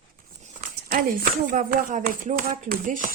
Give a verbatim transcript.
Allez, ici, on va voir avec l'oracle des